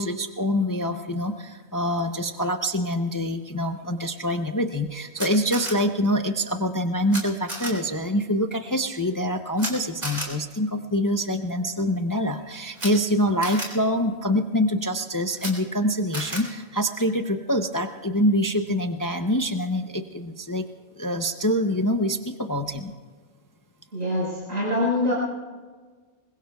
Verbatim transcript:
its own way of you know uh, just collapsing and uh, you know uh, destroying everything. So it's just like you know it's about the environmental factor as well. And if you look at history, there are countless examples. Think of leaders like Nelson Mandela. His you know lifelong commitment to justice and reconciliation has created ripples that even reshaped an entire nation, and it, it, it's like uh, still you know we speak about him. Yes, and on the